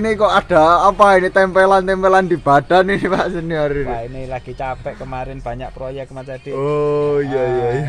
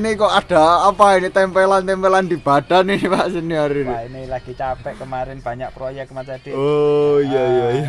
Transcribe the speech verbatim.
Ini kok ada apa ini tempelan-tempelan di badan ini Pak Senior ini? Pak ini lagi capek kemarin banyak proyek Mas Adi. Oh iya iya.